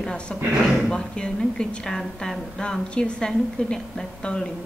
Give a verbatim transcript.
là sọc bọt chơi nó cứ tràn tam đòn chia sẻ nó cứ đẹp đặt to liền